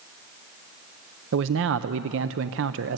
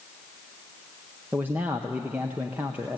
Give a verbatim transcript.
It was now that we began to encounter a